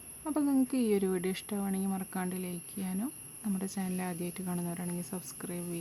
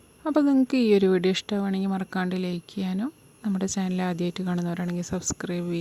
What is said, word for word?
അപ്പോൾ നിങ്ങൾക്ക് ഈ ഒരു വീഡിയോ ഇഷ്ടമാണെങ്കിൽ മറക്കാണ്ട് ലൈക്ക് ചെയ്യാനും നമ്മുടെ ചാനൽ ആദ്യമായിട്ട് കാണുന്നവരാണെങ്കിൽ സബ്സ്ക്രൈബ് ചെയ്യാം.